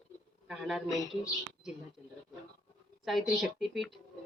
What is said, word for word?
राहणार मेंढकी, जिल्हा चंद्रपूर. सावित्री शक्तीपीठ